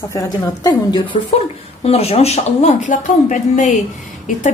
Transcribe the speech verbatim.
صافي غادي نغطيه ونديرو في الفرن ونرجعو ان شاء الله نتلاقاو من بعد ما يطيب